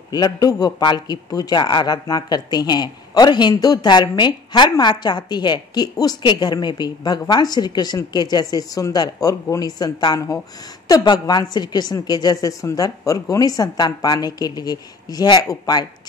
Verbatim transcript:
लड्डू गोपाल की पूजा आराधना करते हैं। और हिंदू धर्म में हर माँ चाहती है कि उसके घर में भी भगवान श्री कृष्ण के जैसे सुंदर और गुणी संतान हो। तो भगवान श्री कृष्ण के जैसे सुंदर और गुणी संतान पाने के लिए यह उपाय